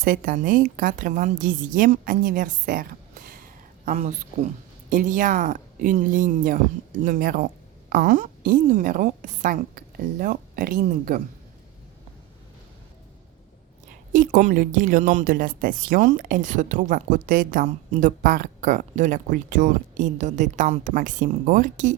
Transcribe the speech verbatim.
Cette année, quatre-vingt-dixième anniversaire à Moscou. Il y a une ligne numéro un et numéro cinq, le ring. Et comme le dit le nom de la station, elle se trouve à côté d'un parc de la culture et de détente Maxime Gorki